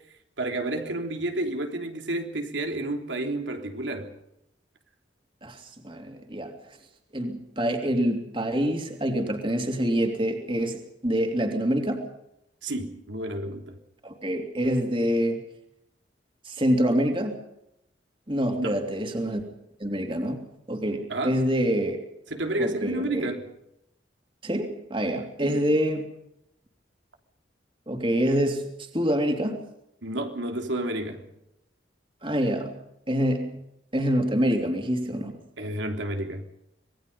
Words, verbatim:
Para que aparezca en un billete, igual tiene que ser especial en un país en particular. Ah, su madre, ya. El, pa- el país al que pertenece ese billete es de Latinoamérica. Sí, muy buena pregunta. Ok. ¿Es de Centroamérica? No, No. espérate, eso no es de América, ¿no? Ok. Es Ah, de. Centroamérica sí Ok, es ok. Latinoamérica. ¿Sí? Ah, ya. Es de. Ok, es de Sudamérica. No, no es de Sudamérica. Ah, ya. Es de, es de Norteamérica, me dijiste o no. Es de Norteamérica.